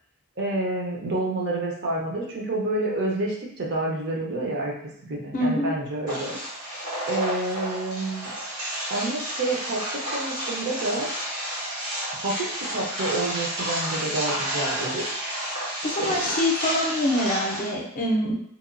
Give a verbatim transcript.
Eee, dolmaları ve sarmaları. Çünkü o böyle özleştikçe daha güzel oluyor ya ertesi güne. Hı Yani hı. bence öyle. Emm, ama şey, tatlı konusunda da hafif bir tatlı olması bence de daha güzel olur. Bu sefer şey falan değil herhâlde, emm